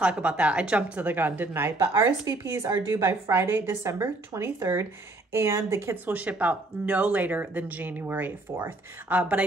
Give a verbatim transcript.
talk about that. I jumped to the gun, didn't I? But R S V Ps are due by Friday, December twenty-third, and the kits will ship out no later than January fourth. Uh, but I